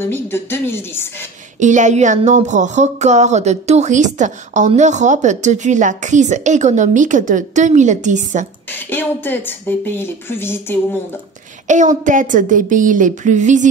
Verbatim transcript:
de deux mille dix. Il y a eu un nombre record de touristes en Europe depuis la crise économique de deux mille dix. Et en tête des pays les plus visités au monde. Et en tête des pays les plus visités